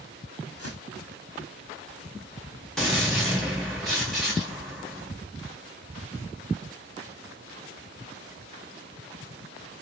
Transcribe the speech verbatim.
(no speech)